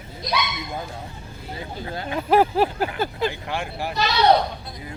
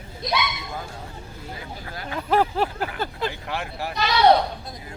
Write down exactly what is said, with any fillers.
car car